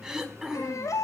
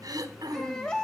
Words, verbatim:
(no speech)